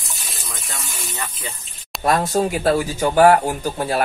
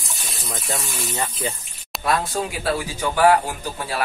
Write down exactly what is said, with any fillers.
semacam minyak ya. Langsung kita uji coba untuk menyalakan